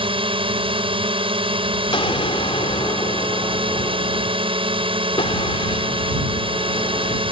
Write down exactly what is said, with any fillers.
(no speech)